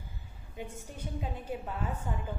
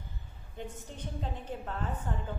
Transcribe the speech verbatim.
registration करने के बाद सारे